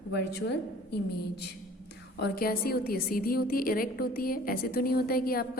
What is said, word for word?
Virtual image. और कैसी होती है, सीधी होती है, इरेक्ट होती है। ऐसे तो नहीं होता है कि आपका